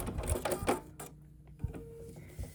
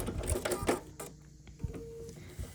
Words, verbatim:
(no speech)